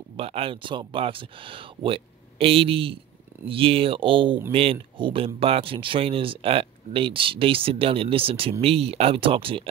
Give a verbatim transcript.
but I talk boxing with eighty year old men who've been boxing trainers. I, they they sit down and listen to me. I be talking to